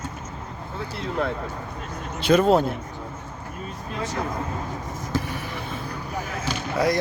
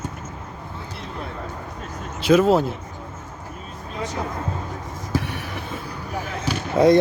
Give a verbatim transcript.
Такі Юнайтед. Червоні. А я